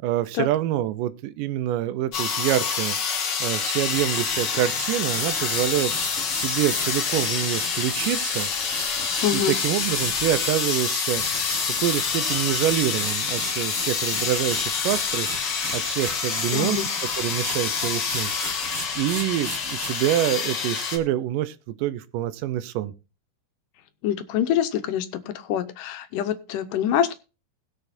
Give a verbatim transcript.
э, всё Так. равно вот именно вот эта вот яркая, э, всеобъемлющая картина, она позволяет тебе целиком в неё включиться, и Мгм. таким образом ты оказываешься в какой-то степени изолирован от, э, всех раздражающих факторов, от всех как бы Мгм. нюансов, которые мешают те уснуть. И у тебя эта история уносит в итоге в полноценный сон. Ну, такой интересный, конечно, подход. Я вот, э, понимаю, что